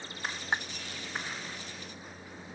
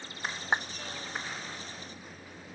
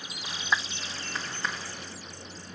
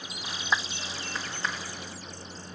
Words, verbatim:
(no speech)